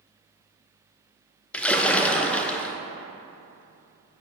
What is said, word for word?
(no speech)